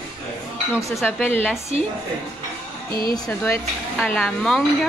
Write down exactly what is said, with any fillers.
Donc ça s'appelle lassi et ça doit être à la mangue.